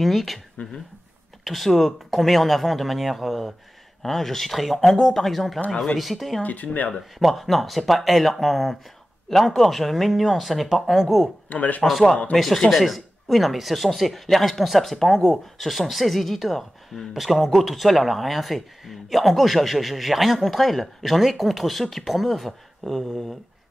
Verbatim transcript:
unique, mm-hmm. tous ceux qu'on met en avant de manière... Euh, hein, je citerai Angot par exemple, hein, ah il faut oui, les citer. Hein. Qui est une merde. Bon, non, c'est pas elle en... Là encore, je mets une nuance, ce n'est pas Angot non, mais là, je en soi, en, en mais ce sont ses... Oui, non, mais ce sont ses... les responsables, c'est pas Angot, ce sont ses éditeurs. Mm. Parce qu'Angot toute seule, elle n'a rien fait. Mm. Et Angot, j'ai rien contre elle, j'en ai contre ceux qui promeuvent... Euh,